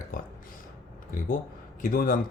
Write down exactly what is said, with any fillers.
것. 그리고 기도